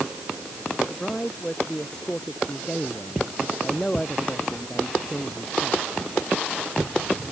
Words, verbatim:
The bride was to be escorted to the gangway by no other person than the King himself.